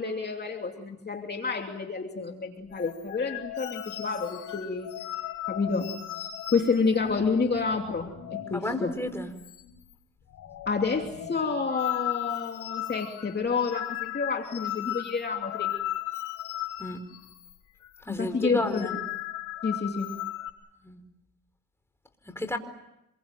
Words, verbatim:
le varie cose, non ci andrei mai il lunedì alle sei e mezza in palestra, però eventualmente ci vado perché, capito? Questa è l'unica cosa, l'unico pro. Ma quanto siete? Adesso sette, però manca sempre qualcuno, cioè tipo ieri eravamo tre. Mm. Ma senti donne? Sì, sì, sì. A che età?